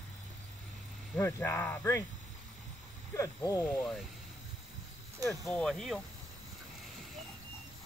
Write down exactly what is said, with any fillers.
Good job, Bree. Good boy. Good boy, heel.